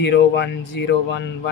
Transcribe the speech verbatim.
zero one zero one one